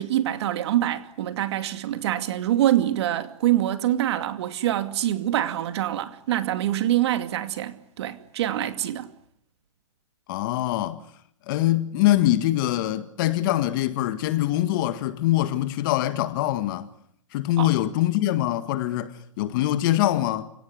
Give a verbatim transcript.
一百到两百，我们大概是什么价钱？如果你的规模增大了，我需要记五百行的账了，那咱们又是另外一个价钱。对，这样来记的。哦，呃，那你这个代记账的这份儿兼职工作是通过什么渠道来找到的呢？是通过有中介吗？或者是有朋友介绍吗？